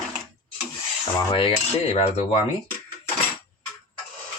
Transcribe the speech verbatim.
দেওয়া হয়ে গেছে, এবার দেবো আমি